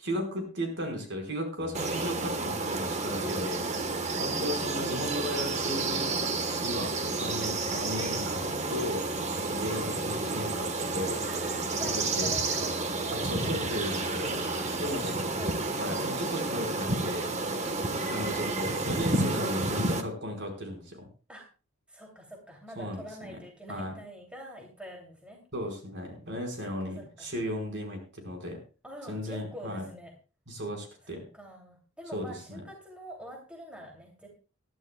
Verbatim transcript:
休学って言ったんですけど、休学はその医療活動をしたわけで、僕はそんな日本語大学教授にはにねんかんほど留学していちねんかんと、そして、あとちょっというような仕事からいちこに通ってなくて、あのにねん生なのに学校に通ってるんですよ。あ、そっかそっか。まだ取らないといけない単位がいっぱいあるんですね。そうですね。よねん生なのに週よんで今行ってるので、全然、結構ですね。はい、忙しくて。かでもまあ就活も終わってるならね、